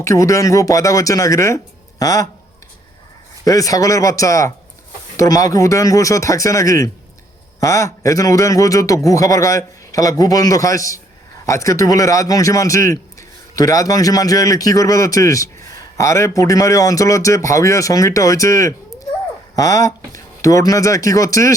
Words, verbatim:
কি উদয়ন গুহ পয়দা করছে নাকি রে? হ্যাঁ এই ছাগলের বাচ্চা, তোর মা কি উদয়ন গুহ সহ থাকছে নাকি? হ্যাঁ এই জন্য উদয়ন গুহ তো গু খাবার খায়, শালা গু পর্যন্ত খাস। আজকে তুই বলে রাজবংশী মানসি, তুই রাজবংশী মানসি গেলে কী করবে যাচ্ছিস? আরে পুটিমারি অঞ্চল হচ্ছে ভাবিয়া সঙ্গীতটা হয়েছে। হ্যাঁ তুই ওঠনে যা কী করছিস?